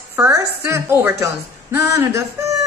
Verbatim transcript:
First, overtones. None of the